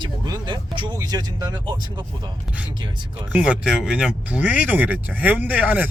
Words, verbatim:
모르는데 주복이 지어진다면 어 생각보다 인기가 있을 것 같아요. 그런 것 같아요. 왜냐면 부회 이동이랬죠. 해운대 안에